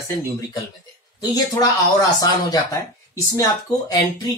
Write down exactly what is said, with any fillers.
से न्यूमेरिकल में दे, तो ये थोड़ा और आसान हो जाता है। इसमें आपको एंट्री